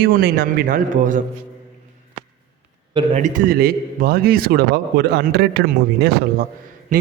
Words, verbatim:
நீ உன்னை நம்பினால் போதும். இவர் நடித்ததிலே வாகை சூடவா ஒரு அண்டர்ரேட்டட் மூவினே சொல்லலாம்.